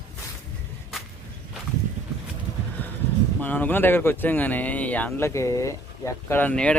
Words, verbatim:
మనం అనుకున్న దగ్గరకు వచ్చాం కానీ ఎండలకి ఎక్కడ నీడ